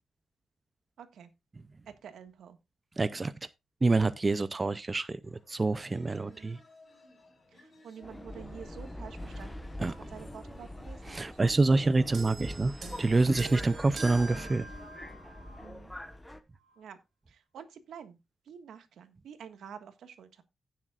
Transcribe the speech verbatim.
Okay. Edgar Allan Poe. Exakt. Niemand hat je so traurig geschrieben mit so viel Melodie. Und niemand wurde je so falsch verstanden. Ja. Hat seine Worte laut gelesen. Weißt du, solche Rätsel mag ich, ne? Die lösen sich nicht im Kopf, sondern im Gefühl. Ja. Und sie bleiben wie Nachklang, wie ein Rabe auf der Schulter.